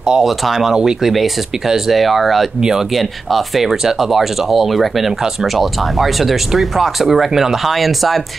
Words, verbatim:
all the time on a weekly basis because they are, uh, you know, again, uh, favorites of ours as a whole, and we recommend them to customers all the time. All right, so there's three products that we recommend on the high-end side.